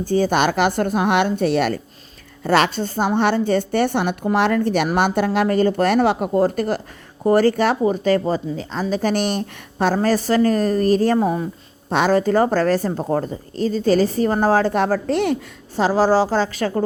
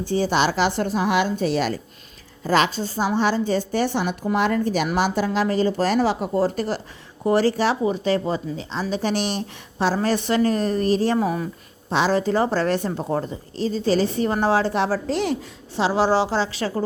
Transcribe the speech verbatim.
తారకాసుర సంహారం చేయాలి. రాక్షస సంహారం చేస్తే సనత్కుమారునికి జన్మాంతరంగా మిగిలిపోయిన ఒక కోరిక కోరిక పూర్తయిపోతుంది. అందుకని పరమేశ్వరుని వీర్యము పార్వతిలో ప్రవేశింపకూడదు. ఇది తెలిసి ఉన్నవాడు కాబట్టి సర్వలోకరక్షకుడు